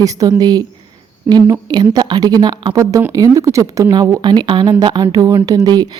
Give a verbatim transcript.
ఇస్తుంది. నిన్ను ఎంత అడిగినా అబద్ధం ఎందుకు చెప్తున్నావు అని ఆనంద అంటూ ఉంటుంది.